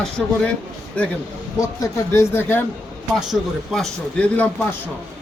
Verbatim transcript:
পাঁচশো করে দেখেন, প্রত্যেকটা ড্রেস দেখেন পাঁচশো করে, পাঁচশো দিয়ে দিলাম, পাঁচশো।